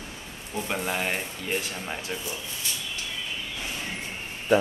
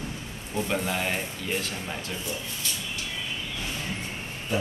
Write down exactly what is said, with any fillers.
我本来也想买这个。